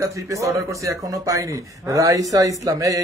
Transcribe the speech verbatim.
Three piece order করছি এখনো পাইনি। রাইসা ইসলাম